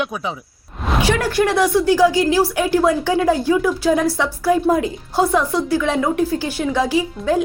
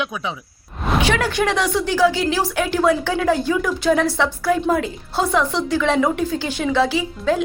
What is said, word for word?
ಕೊಟ್ಟವ್ರೆ. ಕ್ಷಣ ಕ್ಷಣದ ಸುದ್ದಿಗಾಗಿ news eighty one Kannada YouTube channel subscribe ಮಾಡಿ. ಹೊಸ ಸುದ್ದಿಗಳ ನೋಟಿಫಿಕೇಶನ್ಗಾಗಿ ಬೆಲ್